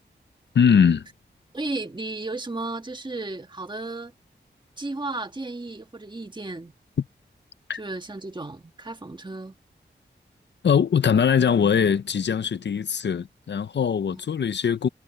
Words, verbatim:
嗯。所以你有什么就是好的计划、建议或者意见？就是像这种开房车。呃，我坦白来讲，我也即将是第一次，然后我做了一些功。